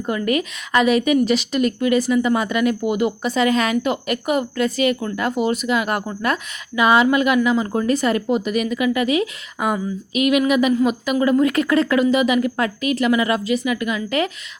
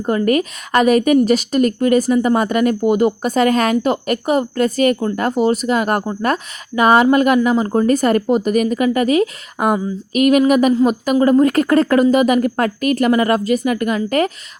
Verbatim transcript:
అనుకోండి, అదైతే just liquid వేసినంత మాత్రానే పోదు. ఒక్కసారి హ్యాండ్తో ఎక్కువ ప్రెస్ చేయకుండా, ఫోర్స్గా కాకుండా నార్మల్గా అన్నాం అనుకోండి సరిపోతుంది. ఎందుకంటే అది ఈవెన్గా దానికి మొత్తం కూడా మురికి ఎక్కడెక్కడ ఉందో దానికి పట్టి ఇట్లా మనం రఫ్ చేసినట్టుగా అంటే